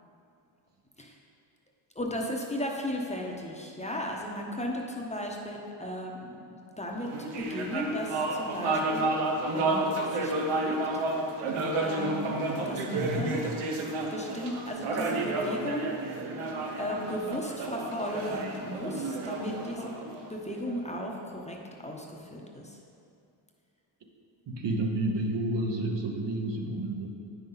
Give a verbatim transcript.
Und das ist wieder vielfältig. Ja? Also man könnte zum Beispiel äh, damit beginnen, dass zum Beispiel also dass die Bewegung äh, bewusst verfolgen muss, damit diese Bewegung auch korrekt ausgeführt ist. Okay, dann wie bei Yoga selbst